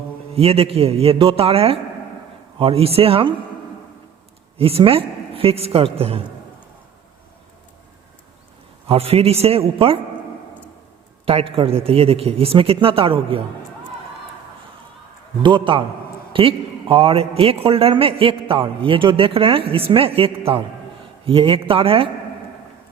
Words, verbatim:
ये देखिए ये दो तार है और इसे हम इसमें फिक्स करते हैं और फिर इसे ऊपर टाइट कर देते हैं। ये देखिए इसमें कितना तार हो गया, दो तार, ठीक। और एक होल्डर में एक तार, ये जो देख रहे हैं इसमें एक तार, ये एक तार है